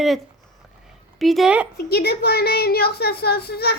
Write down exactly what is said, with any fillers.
Evet. Bir de gidip oynayın yoksa sonsuza